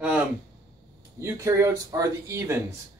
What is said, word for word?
Um, eukaryotes are the evens.